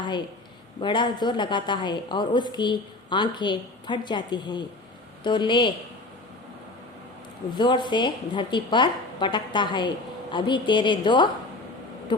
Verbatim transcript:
है, बड़ा जोर लगाता है और उसकी आंखें फट जाती हैं। तो ले जोर से धरती पर पटकता है। अभी तेरे दो